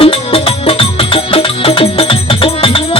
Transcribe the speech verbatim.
(no speech)